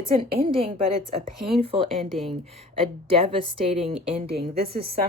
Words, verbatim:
It's an ending, but it's a painful ending, a devastating ending. This is some